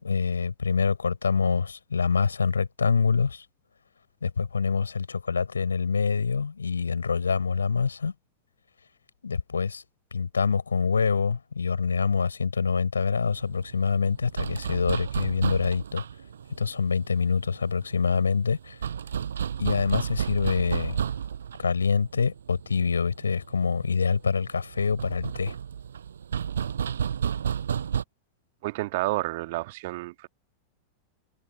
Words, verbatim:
eh, primero cortamos la masa en rectángulos, después ponemos el chocolate en el medio y enrollamos la masa. Después pintamos con huevo y horneamos a ciento noventa grados aproximadamente hasta que se dore, quede bien doradito. Estos son veinte minutos aproximadamente. Y además se sirve caliente o tibio, ¿viste? Es como ideal para el café o para el té. Muy tentador la opción.